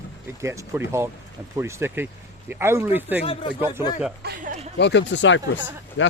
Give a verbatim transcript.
it gets pretty hot and pretty sticky. The only thing they've got to look at. Welcome to Cyprus. Yes.